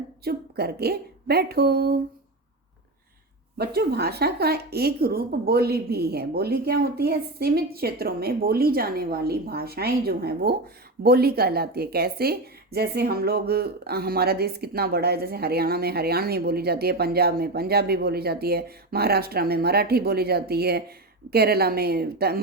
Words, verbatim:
चुप करके बैठो। बच्चों, भाषा का एक रूप बोली भी है। बोली क्या होती है? सीमित क्षेत्रों में बोली जाने वाली भाषाएं जो हैं वो बोली कहलाती है। कैसे? जैसे हम लोग, हमारा देश कितना बड़ा है, जैसे हरियाणा में हरियाणवी बोली जाती है, पंजाब में पंजाबी बोली जाती है, महाराष्ट्र में मराठी बोली जाती है, केरला में